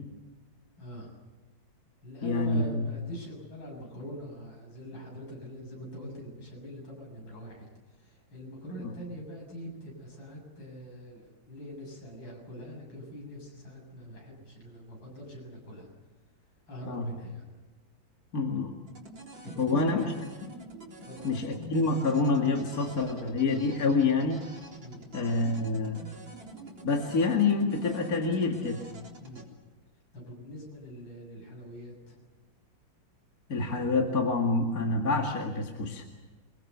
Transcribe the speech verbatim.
اه لا انا ما يعني. ما عنديش اقبال على المكرونه، زي اللي حضرتك اللي زي ما انت قلت البشاميل طبعا نمره واحد. المكرونه اه التانيه بقى دي بتبقى ساعات آه، ليا نفسي عليها اكلها، لكن في نفس ساعات ما بحبش ان انا ما بفضلش ان انا اكلها، اهرب اه منها يعني. م-م. هو انا مش اتفضل. مش اكل مكرونه اللي هي بالصلصه العاديه دي قوي يعني. مم. آه بس يعني بتبقى تغيير كده. مم. طب وبالنسبه لل- للحلويات؟ الحلويات طبعا انا بعشق البسبوسه.